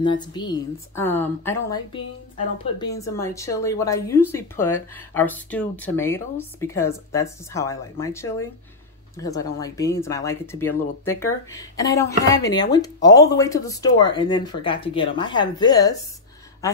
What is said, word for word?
and that's beans. Um, I don't like beans. I don't put beans in my chili. What I usually put are stewed tomatoes because that's just how I like my chili, because I don't like beans and I like it to be a little thicker, and I don't have any. I went all the way to the store and then forgot to get them. I have this. I